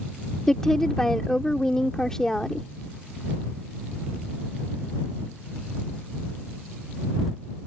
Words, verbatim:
dictated by an overweening partiality.